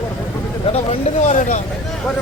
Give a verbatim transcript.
വണ്ടി